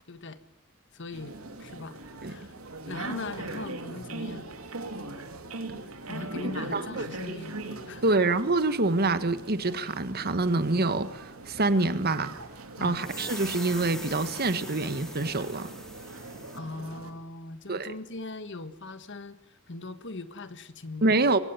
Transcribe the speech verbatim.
对不对？所以是吧？然后呢，然后我们怎么样？我给你拿个证据。对，然后就是我们俩就一直谈，谈了能有三年吧，然后还是就是因为比较现实的原因分手了。哦，就中对，间有发生很多不愉快的事情吗？没有